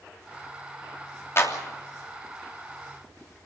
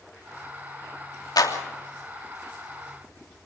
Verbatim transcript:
(no speech)